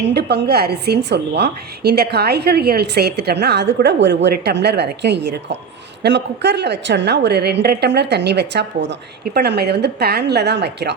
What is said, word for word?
ரெண்டு பங்கு அரிசின்னு சொல்லுவோம். இந்த காய்கறிகள் சேர்த்துட்டோம்னா அது கூட ஒரு ஒரு டம்ளர் வரைக்கும் இருக்கும். நம்ம குக்கரில் வச்சோம்னா ஒரு ரெண்டரை டம்ளர் தண்ணி வச்சா போதும். இப்போ நம்ம இதை வந்து பேனில் தான் வைக்கிறோம்.